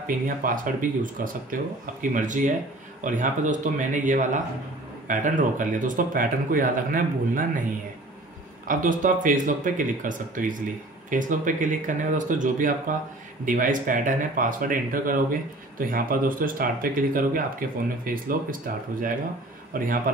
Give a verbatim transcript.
Pin या password भी use कर सकते हो, आपकी मर्जी है। और यहाँ पे दोस्तों मैंने ये वाला पैटर्न ड्रॉ कर लिया। दोस्तों पैटर्न को याद रखना है, भूलना नहीं है। अब दोस्तों आप फेस लॉक पे क्लिक कर सकते हो इजीली। फेस लॉक पे क्लिक करने में दोस्तों जो भी आपका डिवाइस पैटर्न है, पासवर्ड एंटर करोगे तो यहाँ पर दोस्तों स्टार्ट पे क्लिक करोगे, आपके फ़ोन में फेस लॉक स्टार्ट हो जाएगा। और यहाँ पर